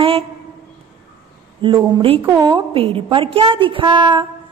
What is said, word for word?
है। लोमड़ी को पेड़ पर क्या दिखा?